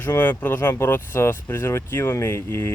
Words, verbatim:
Мы продолжаем бороться с презервативами и